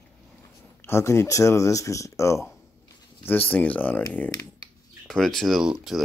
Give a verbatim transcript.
How can you tell if this piece? Oh, this thing is on right here. Put it to the to the